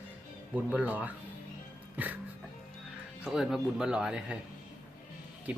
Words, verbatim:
บุญบนหลอ เขาเอิ้นว่าบุญบนหลอเลยเฮ้ยกิน